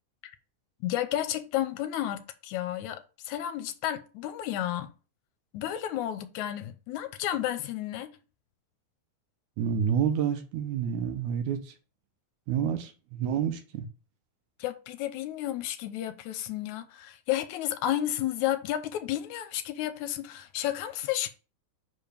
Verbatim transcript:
Ya gerçekten bu ne artık ya? Ya Selami cidden bu mu ya? Böyle mi olduk yani? Ne yapacağım ben seninle? Ne, ne oldu aşkım yine ya? Hayret. Ne var? Ne olmuş ki? Ya bir de bilmiyormuş gibi yapıyorsun ya. Ya hepiniz aynısınız ya. Ya bir de bilmiyormuş gibi yapıyorsun. Şaka mısın şu?